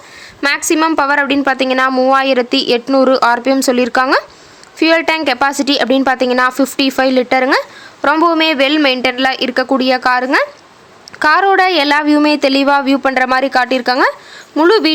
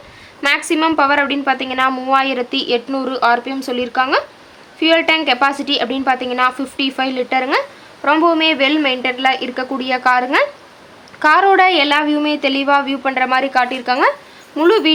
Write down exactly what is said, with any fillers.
Maximum power அப்படின்னு பார்த்தீங்கன்னா மூவாயிரத்தி எட்நூறு ஆர்பிஎம் சொல்லியிருக்காங்க. ஃபியூயல் டேங்க் கெப்பாசிட்டி அப்படின்னு பார்த்தீங்கன்னா ஃபிஃப்டி ஃபைவ் லிட்டருங்க. ரொம்பவுமே வெல் மெயின்டெனில் இருக்கக்கூடிய காருங்க. காரோட எல்லா வியூமே தெளிவாக வியூ பண்ணுற மாதிரி காட்டியிருக்காங்க. முழு